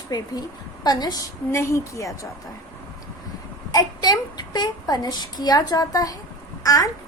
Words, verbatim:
पे भी पनिश नहीं किया जाता है। अटेम्प्ट पे पनिश किया जाता है एंड